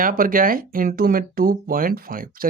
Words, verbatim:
यहाँ पर क्या है, इंटू में टू पॉइंट फाइव। चलिए